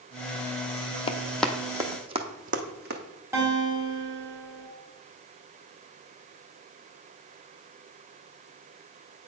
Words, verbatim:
(no speech)